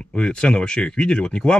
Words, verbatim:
Вы цены вообще их видели? Вот не к вам